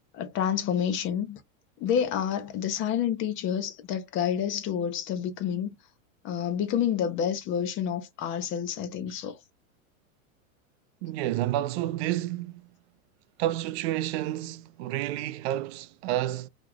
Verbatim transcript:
uh, transformation. They are the silent teachers that guide us towards the becoming, uh, becoming the best version of ourselves. I think so. Yes, and also these tough situations really helps us